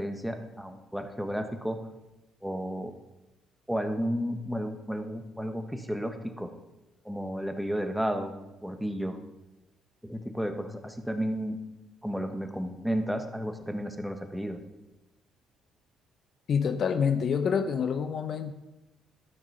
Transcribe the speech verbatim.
referencia a un lugar geográfico o, o, algún, o, algún, o, algún, o algo fisiológico, como el apellido Delgado, Gordillo, ese tipo de cosas. Así también, como lo que me comentas, algo así también hacen los apellidos. Sí, totalmente. Yo creo que en algún momento